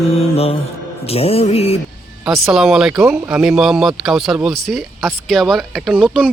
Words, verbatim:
আসসালামু আলাইকুম, আমি মোহাম্মদ কাউসার বলছি। আজকে আবার একটা নতুন